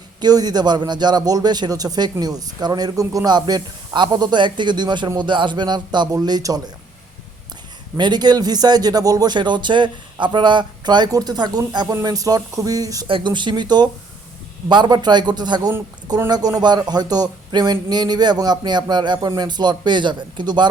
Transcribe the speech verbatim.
কেউ দিতে পারবে না। যারা বলবে সেটা হচ্ছে ফেক নিউজ, কারণ এরকম কোনো আপডেট আপাতত এক থেকে দুই মাসের মধ্যে আসবে না, তা বললেই চলে। মেডিকেল ভিসায় যেটা বলবো সেটা হচ্ছে আপনারা ট্রাই করতে থাকুন, অ্যাপয়েন্টমেন্ট স্লট খুবই একদম সীমিত, বারবার ট্রাই করতে থাকুন, কোনো না কোনোবার হয়তো পেমেন্ট নিয়ে নেবে এবং আপনি আপনার অ্যাপয়েন্টমেন্ট স্লট পেয়ে যাবেন, কিন্তু বার